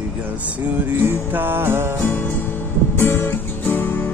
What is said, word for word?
Diga, senhorita.